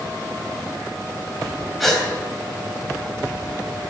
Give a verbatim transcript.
(no speech)